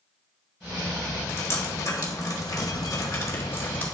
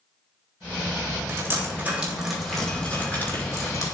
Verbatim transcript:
(no speech)